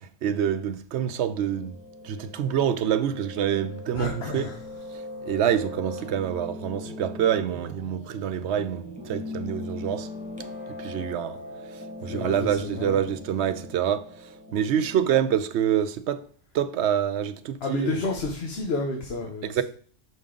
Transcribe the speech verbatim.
et de de comme une sorte de j'étais tout blanc autour de la bouche parce que j'en avais tellement bouffé et là, ils ont commencé quand même à avoir vraiment super peur. Ils m'ont ils m'ont pris dans les bras, ils m'ont direct amené aux urgences et puis j'ai eu un j'ai eu un lavage des lavage d'estomac et cetera. Mais j'ai eu chaud quand même parce que c'est pas top à j'étais tout petit. Ah mais les gens se suicident hein, avec ça. Exact.